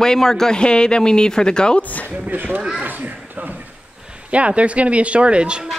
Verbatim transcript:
way more go hay than we need for the goats. There's gonna be a shortage this year, I'm telling you. Yeah, there's gonna be a shortage.